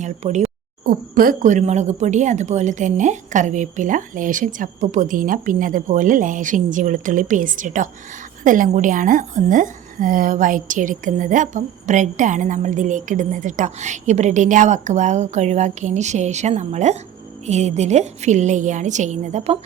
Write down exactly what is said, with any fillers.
മഞ്ഞൾപ്പൊടി, ഉപ്പ്, കുരുമുളക് പൊടി, അതുപോലെ തന്നെ കറിവേപ്പില, ലേശം ചപ്പ് പുതിന, പിന്നെ അതുപോലെ ലേശം ഇഞ്ചി വെളുത്തുള്ളി പേസ്റ്റ് കേട്ടോ. അതെല്ലാം കൂടിയാണ് ഒന്ന് വഴറ്റിയെടുക്കുന്നത്. അപ്പം ബ്രെഡാണ് നമ്മൾ ഇതിലേക്ക് ഇടുന്നത് കേട്ടോ. ഈ ബ്രെഡിൻ്റെ ആ വക്ക് ഭാഗമൊക്കെ ഒഴിവാക്കിയതിന് ശേഷം നമ്മൾ ഇതിൽ ഫില്ല് ചെയ്യുകയാണ് ചെയ്യുന്നത്. അപ്പം